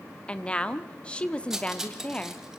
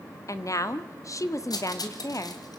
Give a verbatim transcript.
And now she was in Vanity Fair.